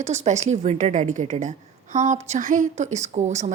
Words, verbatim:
तो specially winter dedicated है। हाँ, आप चाहें तो इसको समझ